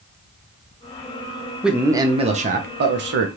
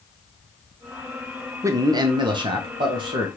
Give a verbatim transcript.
Whitten and Millishat, Butler's third.